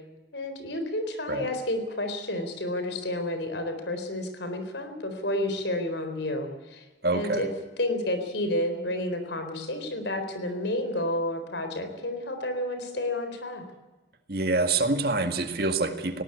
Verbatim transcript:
And you can try Right. asking questions to understand where the other person is coming from before you share your own view. And Okay. if things get heated, bringing the conversation back to the main goal or project can help everyone stay on track. Yeah, sometimes it feels like people